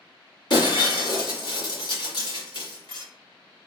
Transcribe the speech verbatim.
(no speech)